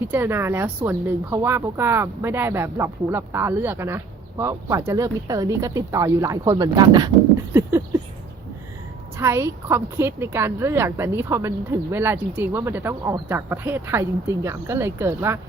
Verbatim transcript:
พิจารณาแล้วส่วนหนึ่งเพราะว่าโบก็ไม่ได้แบบหลับหูหลับตาเลือกนะเพราะกว่าจะเลือกมิสเตอร์นี่ก็ติดต่ออยู่หลายคนเหมือนกันนะใช้ความคิดในการเลือกแต่นี้พอมันถึงเวลาจริงๆว่ามันจะต้องออกจากประเทศไทยจริงๆอ่ะมันก็เลยเกิดว่า